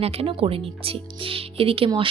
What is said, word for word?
না কেন করে নিচ্ছি। এদিকে মশলা